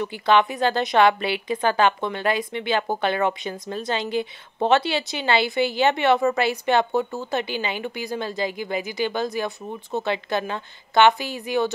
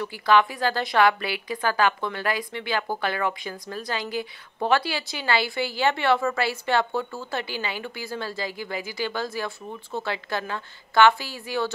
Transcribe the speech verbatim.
जो कि काफ़ी ज़्यादा शार्प ब्लेड के साथ आपको मिल रहा है। इसमें भी आपको कलर ऑप्शंस मिल जाएंगे। बहुत ही अच्छी नाइफ है। यह भी ऑफर प्राइस पे आपको टू थर्टी नाइन रुपीज़ में मिल जाएगी। वेजिटेबल्स या फ्रूट्स को कट करना काफ़ी ईजी हो